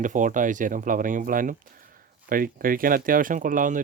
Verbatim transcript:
എൻ്റെ ഫോട്ടോ അയച്ചു തരാം. ഫ്ലവറിങ് പ്ലാന്റും കഴിക്കാൻ അത്യാവശ്യം കൊള്ളാവുന്ന